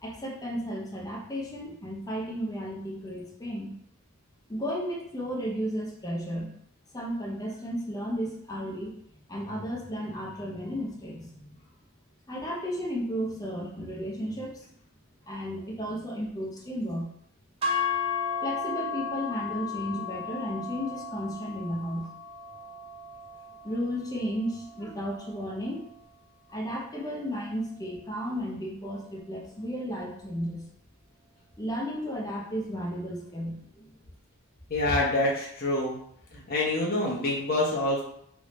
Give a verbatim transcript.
Acceptance helps adaptation, and fighting reality creates pain. Going with flow reduces pressure. Some contestants learn this early, and others learn after many mistakes. Adaptation improves uh, relationships, and it also improves teamwork. Flexible people handle change better, and change is constant in the house. Rule change without warning. Adaptable minds stay calm, and Big Boss reflects real life changes. Learning to adapt is valuable skill. Yeah, that's true. And you know, Big Boss also